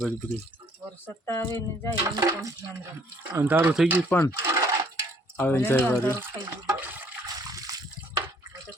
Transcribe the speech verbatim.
વરસાદ આવે ને જાય એનું પણ ધ્યાન રાખજો. અંધારું થઈ ગયું પણ આવે ને જાય વારે.